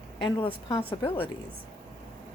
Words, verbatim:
endless possibilities.